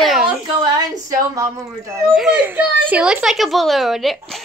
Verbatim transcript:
I'll go out and show Mom when we're done. Oh my God. She looks like a balloon.